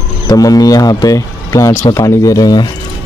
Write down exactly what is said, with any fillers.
तो मम्मी यहाँ पे प्लांट्स में पानी दे रहे हैं।